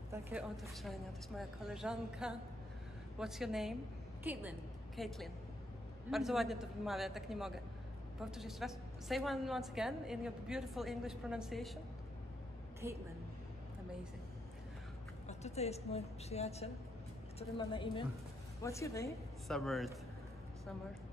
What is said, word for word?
Takie otoczenie, to jest moja koleżanka. What's your name? Caitlin. Caitlin. Bardzo ładnie to wymawia, tak nie mogę. Powtórz jeszcze raz. Say one once again in your beautiful English pronunciation. Caitlin. Amazing. A tutaj jest mój przyjaciel, który ma na imię. What's your name? Summer. Summer.